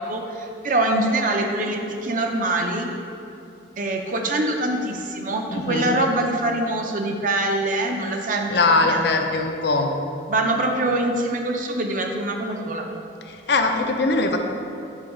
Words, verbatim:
Però in generale con le lenticchie normali, eh, cuocendo tantissimo, quella roba di farinoso di pelle, non la senti? La, la perdi un po'. Vanno proprio insieme col sugo e diventano una cosa sola. Eh, ma perché più o meno io